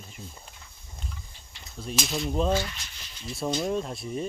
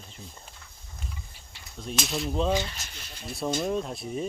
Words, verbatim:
해줍니다. 그래서 이 선과 이 선을 다시